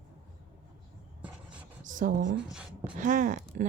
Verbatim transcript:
สอง ห้า